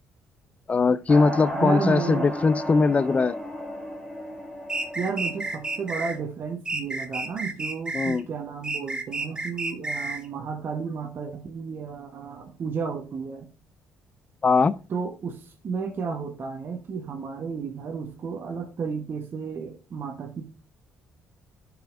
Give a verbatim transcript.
अ, कि मतलब कौन यार सा ऐसे डिफरेंस तुम्हें लग रहा है? यार मुझे सबसे बड़ा डिफरेंस ये लगा ना, जो कि हम्म। क्या नाम बोलते हैं कि अ, महाकाली माता की अ, पूजा होती है। हाँ। तो उसमें क्या होता है कि हमारे इधर उसको अलग तरीके से माता की